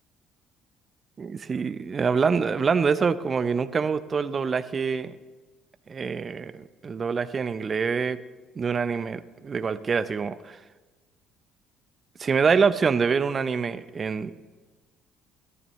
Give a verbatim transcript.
Sí, hablando, hablando de eso, como que nunca me gustó el doblaje, eh, el doblaje en inglés de un anime, de cualquiera, así como, si me dais la opción de ver un anime en